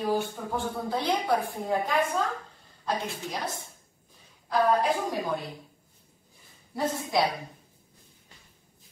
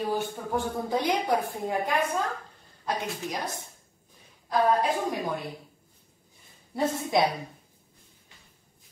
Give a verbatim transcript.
Us proposo un taller per fer a casa aquests dies. És un memory. Necessitem